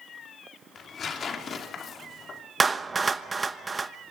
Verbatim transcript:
(no speech)